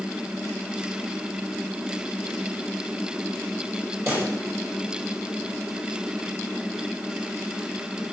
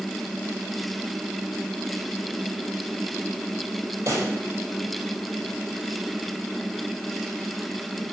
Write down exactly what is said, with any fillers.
(no speech)